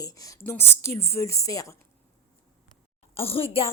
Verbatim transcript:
dans ce qu'ils veulent faire. Regardez